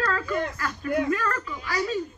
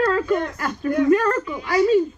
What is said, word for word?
miracle after miracle. I mean,